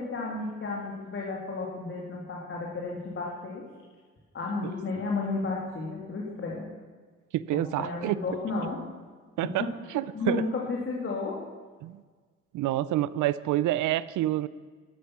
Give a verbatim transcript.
Esse amigo que é amigo de verdade coloca o dedo na sua cara querendo te bater. Amigo, nem minha mãe me batia, cruz credo. Que pesado. Não. Nunca precisou. Nossa, mas pois é, é aquilo.